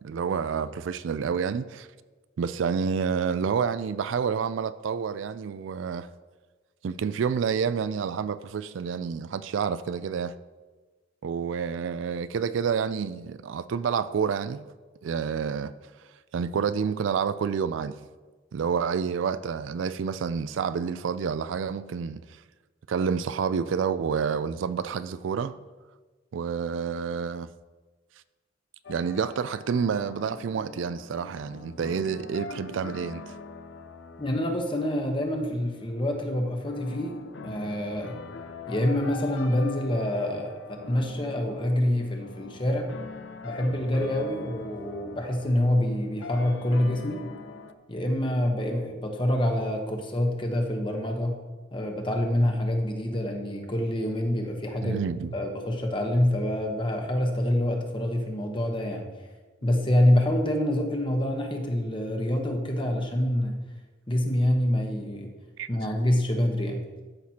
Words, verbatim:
اللي هو بروفيشنال قوي يعني. بس يعني آه، اللي هو يعني بحاول، هو عمال اتطور يعني، ويمكن في يوم من الايام يعني العبها بروفيشنال، يعني محدش يعرف كده كده يعني. وكده كده يعني على طول بلعب كورة يعني. آه، يعني الكورة دي ممكن ألعبها كل يوم عادي. اللي هو أي وقت ألاقي فيه مثلا ساعة بالليل فاضية ولا حاجة، ممكن أكلم صحابي وكده و- ونظبط حجز كورة. و يعني دي أكتر حاجتين بضيع فيهم وقتي يعني الصراحة. يعني أنت إيه إيه بتحب تعمل إيه أنت؟ يعني انا بص، انا دايما في, ال... في الوقت اللي ببقى فاضي فيه، آه يا اما مثلا بنزل آه، اتمشى او اجري في ال... في الشارع. بحب الجري قوي وبحس ان هو بي... بيحرك كل جسمي. يا اما ب... بتفرج على كورسات كده في البرمجة، آه بتعلم منها حاجات جديدة، لاني كل يومين بيبقى في حاجة جديدة ب- بخش اتعلم، فبحاول استغل وقت فراغي في الموضوع ده يعني. بس يعني بحاول دايما ازق الموضوع ناحية الرياضة وكده، علشان جسمي يعني ما ي... ما يعجزش بدري يعني.